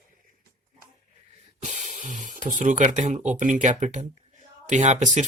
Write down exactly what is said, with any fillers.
तो शुरू करते हैं हम ओपनिंग कैपिटल। तो यहाँ पे सिर्फ